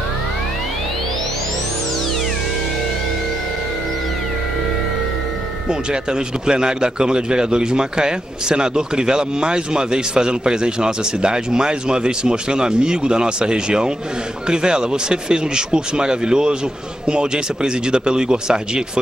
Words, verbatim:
Bom, diretamente do plenário da Câmara de Vereadores de Macaé, o senador Crivella mais uma vez se fazendo presente na nossa cidade, mais uma vez se mostrando amigo da nossa região. Crivella, você fez um discurso maravilhoso, uma audiência presidida pelo Igor Sardia, que foi